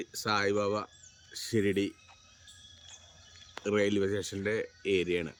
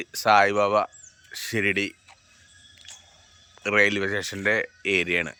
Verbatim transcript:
Sai Baba ഷിരിഡി railway സ്റ്റേഷൻ്റെ ഏരിയയാണ്.